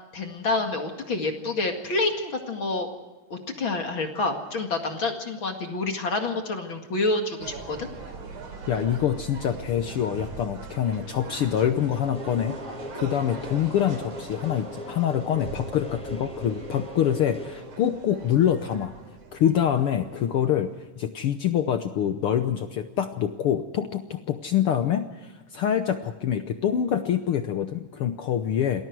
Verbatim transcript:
된 다음에 어떻게 예쁘게 플레이팅 같은 거 어떻게 할, 할까? 좀 나 남자친구한테 요리 잘하는 것처럼 좀 보여주고 싶거든? 야, 이거 진짜 개 쉬워. 약간 어떻게 하냐면 접시 넓은 거 하나 꺼내. 그 다음에 동그란 접시 하나 있지. 하나를 꺼내. 밥그릇 같은 거. 그리고 밥그릇에 꾹꾹 눌러 담아. 그 다음에 그거를 이제 뒤집어 가지고 넓은 접시에 딱 놓고 톡톡톡톡 친 다음에 살짝 벗기면 이렇게 동그랗게 이쁘게 되거든. 그럼 그 위에